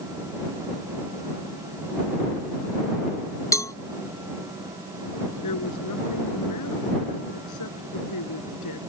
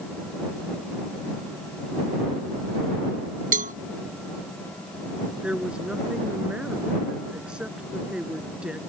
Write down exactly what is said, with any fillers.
There was nothing the matter with them except that they were dead